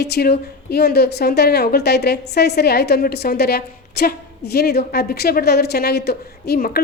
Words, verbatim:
ಚಿರು ಈ ಒಂದು ಸೌಂದರ್ಯನ ಹೊಗಳ್ತಾ ಇದ್ರೆ ಸರಿ ಸರಿ ಆಯಿತು ಅಂದ್ಬಿಟ್ಟು ಸೌಂದರ್ಯ ಛೇ ಏನಿದು ಆ ಭಿಕ್ಷೆ ಬಿಡ್ದಾದ್ರೂ ಚೆನ್ನಾಗಿತ್ತು ಈ ಮಕ್ಕಳು